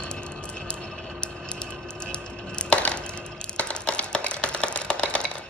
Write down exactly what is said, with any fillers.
(no speech)